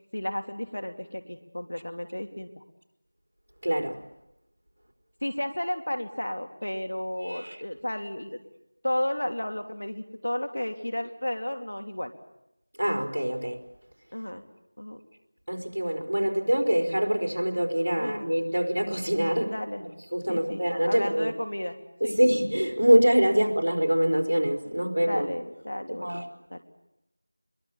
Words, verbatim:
sí las hacen diferentes que aquí, completamente distintas. Claro. Sí se hace el empanizado, pero o sea, el- todo lo, lo- lo que me dijiste, todo lo que gira alrededor no es igual. Ah, ok, ok. Ajá, ajá. Así que bueno, bueno, te tengo que dejar porque ya me tengo que ir a, me tengo que ir a cocinar. Dale. Justo Sí, me fue sí. la noche, Hablando de pero comida. Sí. sí, muchas gracias por las recomendaciones. Nos vemos. Dale, dale, bueno, dale.